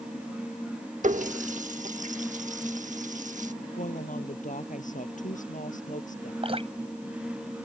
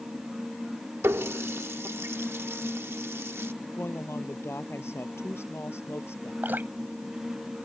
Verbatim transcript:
Going along the dock I saw two small smokestacks.